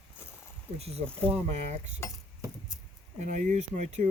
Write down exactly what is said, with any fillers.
which is a plumb axe, and I used my two